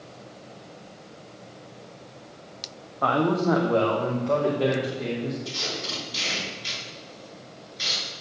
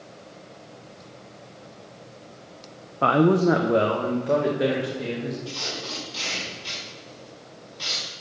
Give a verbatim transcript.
I was not well and thought it better to stay a visit.